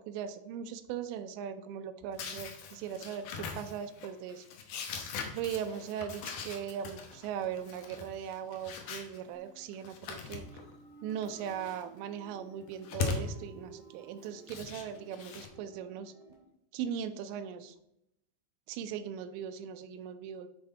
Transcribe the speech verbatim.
Ya sé- muchas cosas ya se saben, como lo que van a hacer. Quisiera saber qué pasa después de eso. Pero digamos, se ha dicho que digamos, se va a haber una guerra de agua o de guerra de oxígeno porque no se ha manejado muy bien todo esto y no sé qué. Entonces quiero saber, digamos, después de unos quinientos años, si seguimos vivos, si no seguimos vivos.